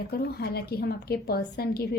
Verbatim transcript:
करो। हालांकि हम आपके पर्सन की भी